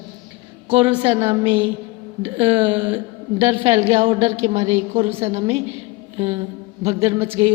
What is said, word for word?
कौरव सेना में डर फैल गया और डर के मारे कौरव सेना में भगदड़ मच गई